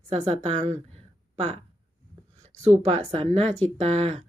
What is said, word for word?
สัสตังปะสุปสันนาจิตตา